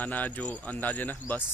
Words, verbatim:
आना जो अंदाजे ना बस